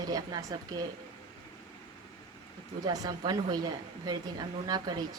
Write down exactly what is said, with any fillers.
अपना सबके पूजा संपन्न होइए। भरि दिन अनूना करै